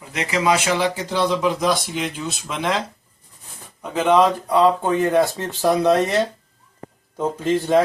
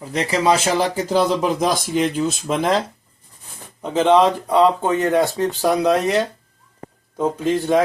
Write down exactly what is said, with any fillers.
और देखें माशाल्लाह कितना ज़बरदस्त ये जूस बना है। अगर आज आपको ये रेसिपी पसंद आई है तो प्लीज़ लाइक